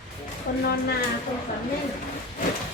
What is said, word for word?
คนนอนนาตัวฝันเล่น